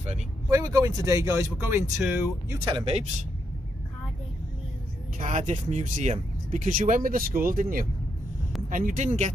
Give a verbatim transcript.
Funny. Where we're going today, guys, we're going to, you tell them, babes. Cardiff Museum. Cardiff Museum. Because you went with the school, didn't you? And you didn't get